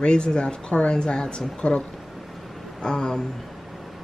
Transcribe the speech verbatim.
raisins, I have currants, I had some cut up um,